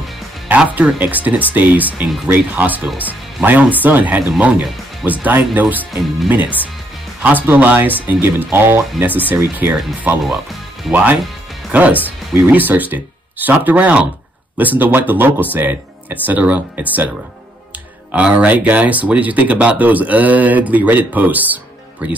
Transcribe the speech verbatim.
After extended stays in great hospitals, my own son had pneumonia, was diagnosed in minutes, hospitalized and given all necessary care and follow-up. Why? Because we researched it, shopped around, listened to what the locals said, et cetera, et cetera. Alright guys, so what did you think about those ugly Reddit posts? Pretty